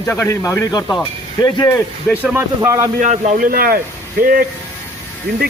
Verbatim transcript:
त्यांच्याकडे ही मागणी करतो। हे जे बेशर्माचं झाड आम्ही आज लावलेलं आहे हे एक इंडिकेटर